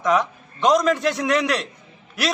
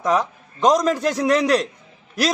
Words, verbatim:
Government చేసింది ఏంది?